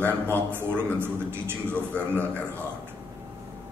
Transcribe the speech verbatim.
Landmark Forum and through the teachings of Werner Erhard.